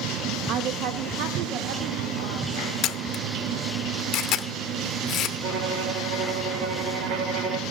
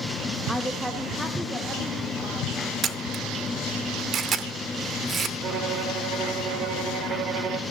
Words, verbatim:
I was having copies of everything.